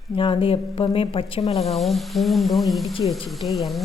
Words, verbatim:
நான் வந்து எப்போவுமே பச்சை மிளகாவும் பூண்டும் இடித்து வச்சுக்கிட்டு எண்ணெய்